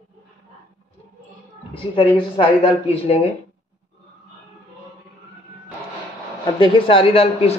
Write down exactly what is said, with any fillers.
इसी तरीके से सारी दाल पीस लेंगे। अब देखिए सारी दाल पीस